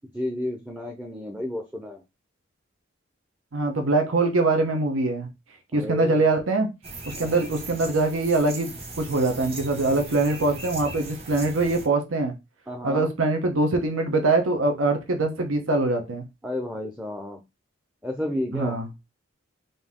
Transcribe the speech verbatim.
जी जी, सुना है, क्यों नहीं है भाई, बहुत सुना है। हाँ, तो ब्लैक होल के बारे में मूवी है कि उसके अंदर चले जाते हैं। उसके अंदर उसके अंदर जाके ये अलग ही कुछ हो जाता है इनके साथ, अलग प्लेनेट पहुंचते हैं। वहां पे जिस प्लेनेट पे ये पहुंचते हैं, हाँ अगर हाँ। उस प्लेनेट पे दो से तीन मिनट बिताए तो अ- अर्थ के दस से बीस साल हो जाते हैं। अरे भाई साहब, ऐसा भी है क्या? हाँ